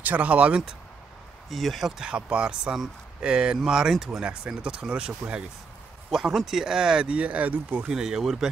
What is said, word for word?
jara habaabinta iyo xogta xabaarsan ee maareynta wanaagsan dadka nolosha ku hagaysa waxaan runtii aad iyo aad u boorinaya